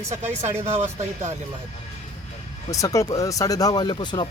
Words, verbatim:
सकाळी साडे दहा वाजता इथं आलेलो आहे. सकाळ साडे दहा वाजल्यापासून